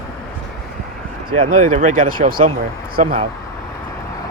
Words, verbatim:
So yeah, I know the rig got to show somewhere, somehow.